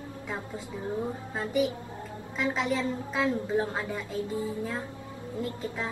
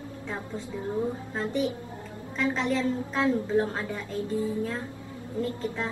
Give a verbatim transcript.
Kita hapus dulu. Nanti kan kalian kan belum ada I D-nya. Ini kita